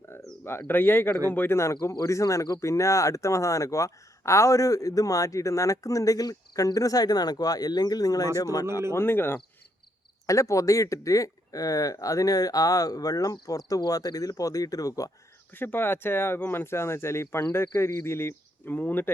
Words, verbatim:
Dry ആയി കിടക്കും പോയിട്ട് നനക്കും, ഒരു ദിവസം നനക്കും, പിന്നെ അടുത്ത മാസം നനക്കുക. ആ ഒരു ഇത് മാറ്റിയിട്ട് നനക്കുന്നുണ്ടെങ്കിൽ കണ്ടിന്യൂസ് ആയിട്ട് നനക്കുക. അല്ലെങ്കിൽ നിങ്ങൾ അതിൻ്റെ ഒന്നെങ്കിൽ അല്ല പൊതയിട്ടിട്ട് അതിന് ആ വെള്ളം പുറത്ത് പോകാത്ത രീതിയിൽ പൊതയിട്ടിട്ട് വെക്കുക. പക്ഷെ ഇപ്പോൾ അച്ഛാ ഇപ്പം മനസ്സിലാകുന്ന വെച്ചാൽ ഈ പണ്ടൊക്കെ രീതിയിൽ മൂന്ന്